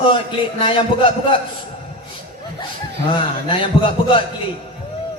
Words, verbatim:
Klik, nah yang pegak-pegak. Ha, nah yang pegak-pegak klik.